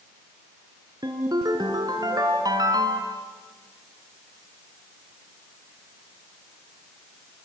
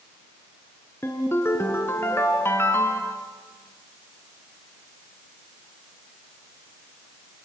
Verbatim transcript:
(no speech)